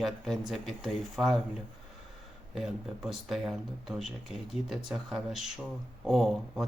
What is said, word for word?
Я в принципі то і фармлю, якби постійно теж, як діти, це хорошо. О, от